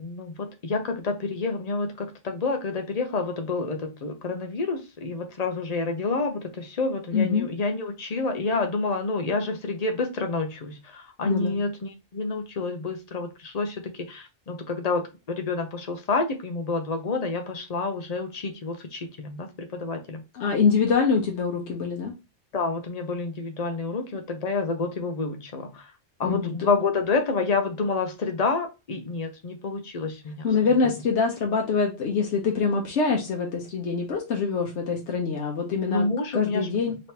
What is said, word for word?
Ну вот я когда переехала, у меня вот как-то так было, когда переехала, вот был этот э, коронавирус, и вот сразу же я родила, вот это все, вот я не, Мгм. я не учила, и я думала, ну, я же в среде быстро научусь, а Ну да. нет, не, не научилась быстро, вот пришлось все-таки, вот когда вот ребенок пошел в садик, ему было два года, я пошла уже учить его с учителем, да, с преподавателем. А индивидуальные у тебя уроки были, да? Да, вот у меня были индивидуальные уроки, вот тогда я за год его выучила. А вот в Мгм. Т два года до этого я вот думала среда, и нет, не получилось у меня в Ну, наверное, среде. среда срабатывает, если ты прям общаешься в этой среде, не просто живешь в этой стране, а вот Ну, именно к муж у меня каждый ж день.